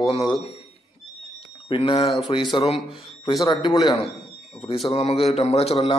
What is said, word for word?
പോകുന്നത്. പിന്നെ ഫ്രീസറും ഫ്രീസർ അടിപൊളിയാണ്. ഫ്രീസർ നമുക്ക് ടെമ്പറേച്ചർ എല്ലാം